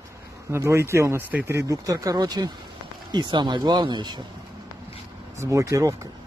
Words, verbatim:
На двойке у нас стоит редуктор, короче. И самое главное еще с блокировкой.